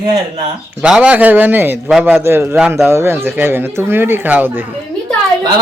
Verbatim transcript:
বাবা খাইবে নি, বাবা রান্না হবে তুমিও খাও দেখি।